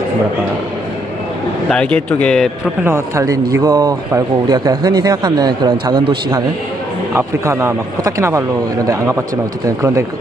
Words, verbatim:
뭐랄까 날개 쪽에 프로펠러 달린 이거 말고 우리가 그냥 흔히 생각하는 그런 작은 도시 가는 아프리카나 막 코타키나발루 이런 데 안 가봤지만 어쨌든 그런 데